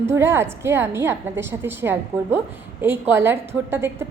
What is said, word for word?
বন্ধুরা, আজকে আমি আপনাদের সাথে শেয়ার করব এই কলার থোরটা দেখতে